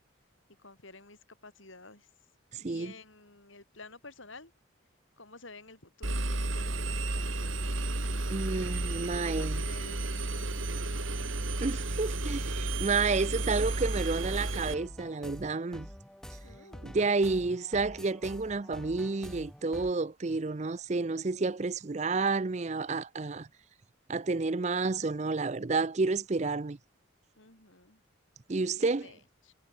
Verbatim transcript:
y confiar en mis capacidades. Y Sí. en el plano personal, ¿cómo se ve en el futuro? Mm, mae. Mae, eso es algo que me ronda la cabeza, la verdad. De ahí, o sea, que ya tengo una familia y todo, pero no sé, no sé si apresurarme a, a, a, a tener más o no, la verdad, quiero esperarme. Ujú. ¿Y usted? De hecho.